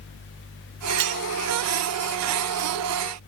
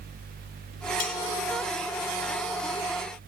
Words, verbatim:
(no speech)